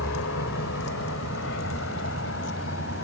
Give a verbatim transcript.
(no speech)